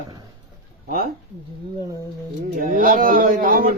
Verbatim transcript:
ಎಲ್ಲ